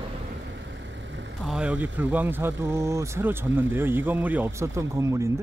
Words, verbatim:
아, 여기 불광사도 새로 졌는데요. 이 건물이 없었던 건물인데